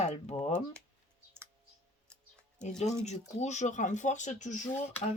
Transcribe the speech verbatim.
album. Et donc, du coup, je renforce toujours avec